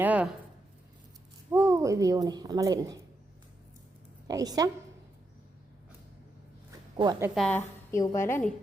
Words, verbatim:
เด้อโอ้ยวิวนี่เอามาเล่นใช่อีกสักกวดตะกาปิวไปแล้วนี่